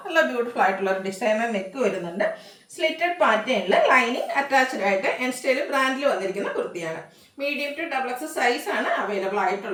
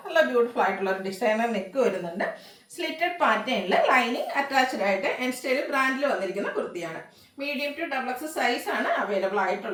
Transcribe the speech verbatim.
നല്ല ബ്യൂട്ടിഫുൾ ആയിട്ടുള്ള ഒരു ഡിസൈനർ നെക്ക് വരുന്നുണ്ട്. സ്ലിറ്റഡ് പാറ്റേണിൽ ലൈനിങ് അറ്റാച്ച്ഡ് ആയിട്ട് എൻ സ്റ്റൈൽ ബ്രാൻഡിൽ വന്നിരിക്കുന്ന കുർത്തിയാണ്. Medium to double X size ആണ് അവൈലബിൾ ആയിട്ടുള്ളത്.